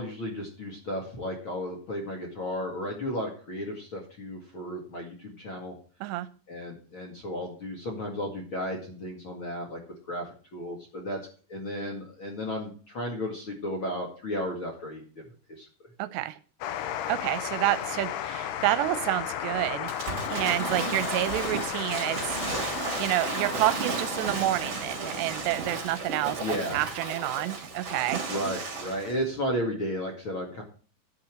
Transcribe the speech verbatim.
usually just do stuff like I'll play my guitar, or I do a lot of creative stuff too for my YouTube channel. Uh-huh. And and so I'll do sometimes I'll do guides and things on that, like with graphic tools. But that's and then and then I'm trying to go to sleep though about three hours after I eat dinner, basically. Okay. Okay, so that so that all sounds good. And like your daily routine, it's you know, your coffee is just in the morning then, and there, there's nothing else from Yeah. afternoon on. Okay. Right, right. And it's not every day. Like I said, I